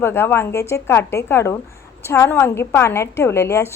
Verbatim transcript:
बघा वांग्याचे काटे काढून छान वांगी पाण्यात ठेवलेली